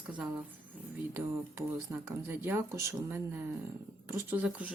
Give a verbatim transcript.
сказала в відео по знакам зодіаку, що в мене просто закружив